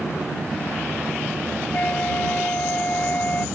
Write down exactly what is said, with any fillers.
(no speech)